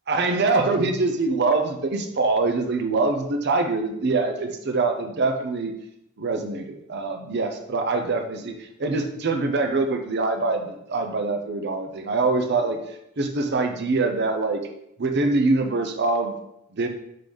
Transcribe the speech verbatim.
I know. He just he loves baseball. He just he loves the Tiger. Yeah, it, it stood out. It definitely resonated. Uh, yes, but I, I definitely see. And just jumping back real quick to the I buy the I buy that for a dollar thing. I always thought like just this idea that like within the universe of the